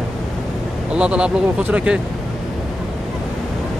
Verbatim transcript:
अल्लाह ताला आप लोगों को खुश रखे।